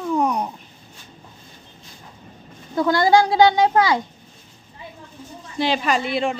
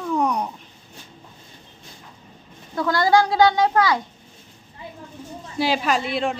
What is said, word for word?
Tuh kena gedan-gedan nih, Pai. Nih, Pali roda.